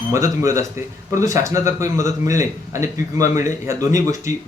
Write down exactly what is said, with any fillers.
मदत मिळत असते, परंतु शासनातर्फे मदत मिळणे आणि पीक विमा मिळणे ह्या दोन्ही गोष्टी